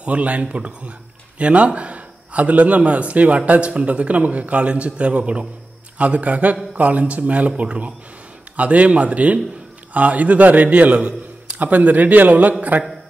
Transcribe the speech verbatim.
ஒரு லைன் போட்டுக்கோங்க. ஏன்னா அதுலேருந்து நம்ம ஸ்லீவ் அட்டாச் பண்ணுறதுக்கு நமக்கு கால் இன்ச்சு தேவைப்படும். அதுக்காக கால் இன்ச்சு மேலே போட்டுருவோம். அதே மாதிரி இதுதான் ரெடி அளவு. அப்போ இந்த ரெடி அளவில் கரெக்டாக